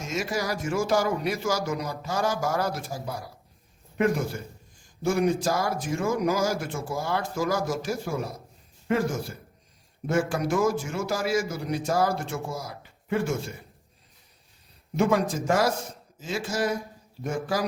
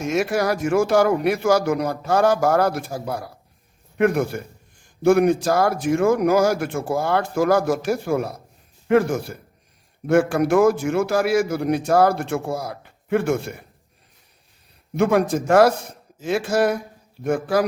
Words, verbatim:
एक है यहाँ जीरो उतारो, उन्नीस हुआ, दोनों अट्ठारह, बारह दो छक बारह, फिर दो से दो दूनी चार, जीरो नौ है, दो चौको आठ, सोलह दो अट्ठे सोलह, फिर दो से दो एक कम दो, जीरो उतारिए, दो दूनी चार, दो चौको आठ, फिर दो से दो पंचे दस, एक है, दो एक कम